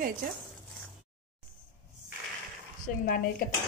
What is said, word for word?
घ्यायच्या शेंगदाणे कच्चे